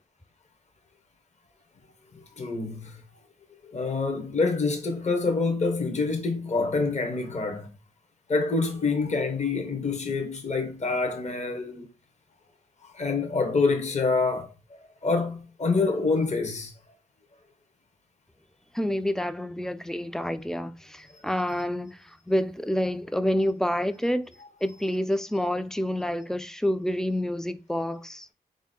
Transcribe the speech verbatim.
True. Uh, let's discuss about the futuristic cotton candy cart that could spin candy into shapes like Taj Mahal, an auto rickshaw, or on your own face. Maybe that would be a great idea. And with like when you buy it, it plays a small tune like a sugary music box.